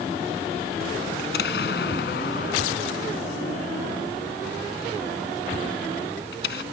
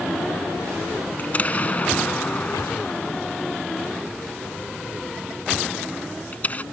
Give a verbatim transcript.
(no speech)